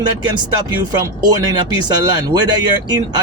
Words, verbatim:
that can stop you from owning a piece of land, whether you're in